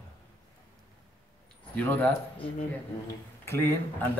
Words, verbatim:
You know that? Mm-hmm. Yeah. Mm-hmm. Clean and